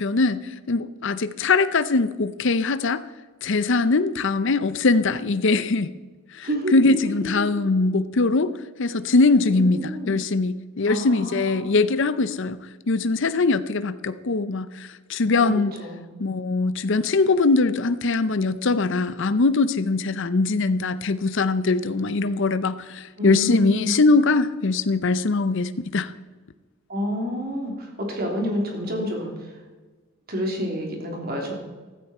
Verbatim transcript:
그러면 아직 차례까지는 오케이 하자, 제사는 다음에 없앤다, 이게 그게 지금 다음 목표로 해서 진행 중입니다. 열심히 열심히 아. 이제 얘기를 하고 있어요. 요즘 세상이 어떻게 바뀌었고 막 주변 뭐 주변 친구분들도 한테 한번 여쭤봐라. 아무도 지금 제사 안 지낸다. 대구 사람들도 막 이런 거를 막 열심히 신우가 열심히 말씀하고 계십니다. 어. 어떻게 아버님은 점점 좀 들으시는 건가요? 좀?